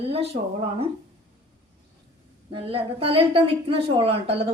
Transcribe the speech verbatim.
നല്ല ഷോളാണ്. നല്ല തലയിലിട്ട് നിൽക്കുന്ന ഷോളാണ് കേട്ടോ, അല്ലാതെ